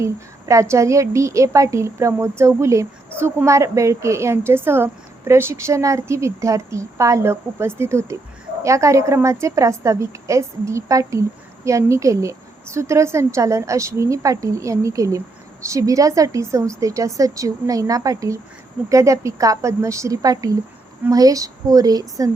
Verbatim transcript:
प्राचार्य D A Patil, Pramod Chougule, सुकुमार बेळके यांच्यासह प्रशिक्षणार्थी, विद्यार्थी, पालक उपस्थित होते. या कार्यक्रमाचे प्रास्ताविक एस डी पाटील यांनी केले. सूत्रसंचालन अश्विनी पाटील यांनी केले. शिबिरासाठी संस्थेच्या सचिव नैना पाटील, मुख्याध्यापिका पद्मश्री पाटील, महेश होरे,